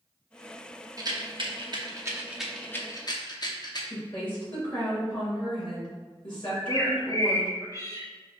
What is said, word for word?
He placed the crown upon her head, the scepter and orb.